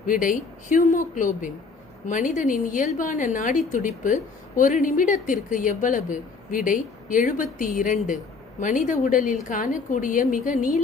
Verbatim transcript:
விடை ஹீமோகுளோபின். மனிதனின் இயல்பான நாடி துடிப்பு ஒரு நிமிடத்திற்கு எவ்வளவு? விடை எழுபத்தி இரண்டு. மனித உடலில் காணக்கூடிய மிக நீள